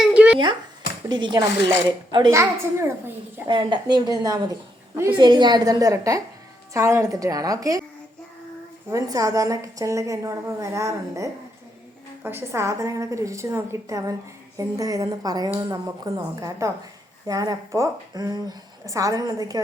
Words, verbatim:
ഇവിടെ ഇരിക്കണം പിള്ളേര്. അവിടെ വേണ്ട, നീ ഇവിടെ ഇരുന്നാൽ മതി. അപ്പൊ ശരി, ഞാൻ എടുത്തോണ്ട് വരട്ടെ, സാധനം എടുത്തിട്ട് കാണാം. ഓക്കെ. ഇവൻ സാധാരണ കിച്ചണിലേക്ക് എന്നോടൊപ്പം വരാറുണ്ട്. പക്ഷെ സാധനങ്ങളൊക്കെ രുചിച്ച് നോക്കിയിട്ട് അവൻ എന്താ ഇതെന്ന് പറയുമെന്ന് നമുക്ക് നോക്കാം കേട്ടോ. ഞാനപ്പോൾ സാധനങ്ങൾ എന്തൊക്കെയാണ്